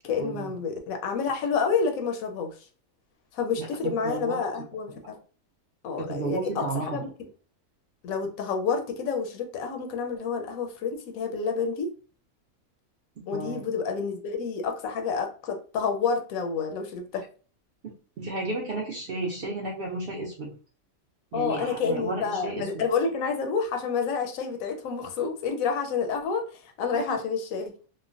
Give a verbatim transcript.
كأن ما ب- اعملها حلوة قوي لكن ما اشربهاش. فمش لا تفرق طب معايا انا بقى جربتي، قهوة مش قهوة. اه يعني تذوقي اقصى حاجة طعمها؟ ممكن، لو اتهورت كده وشربت قهوة ممكن اعمل اللي هو القهوة الفرنسي اللي هي باللبن دي. ودي مم. بتبقى بالنسبة لي اقصى حاجة، أق- تهورت لو لو شربتها. انت هيعجبك هناك الشاي، الشاي هناك بيعملوا شاي اسود، اه يعني انا ح- كأني ورق بقى الشاي بز... انا اسود. بقول لك انا عايزة اروح عشان مزارع الشاي بتاعتهم مخصوص، انتي رايحة عشان القهوة، انا رايحة عشان الشاي.